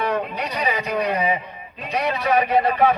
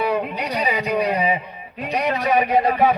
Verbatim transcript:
नीचे रहती हुई है। तीन चार गेंद का